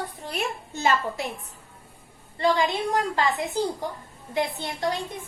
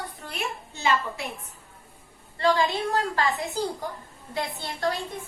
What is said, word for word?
construir la potencia. Logaritmo en base cinco de ciento veintiséis